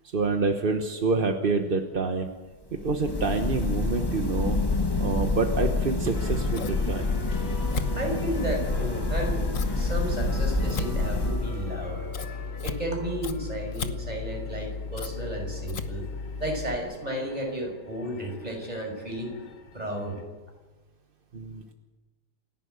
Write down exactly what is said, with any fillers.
So, and I felt so happy at that time. It was a tiny moment, you know, uh, but I felt successful at that time. I feel that too, and some success doesn't have to be loud. It can be silent, silent, like personal and simple, like si- smiling at your own reflection and feeling proud.